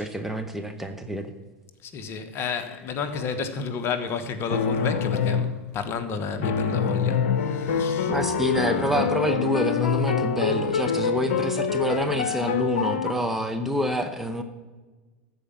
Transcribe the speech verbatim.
perché è veramente divertente, fidati. Sì, sì, eh, vedo anche se riesco a recuperarmi qualche God of War vecchio, perché parlandone mi è venuta voglia. Ah sì, dai, prova, prova il due, che secondo me è il più bello. Certo, se vuoi interessarti con la trama inizia dall'uno, però il due è un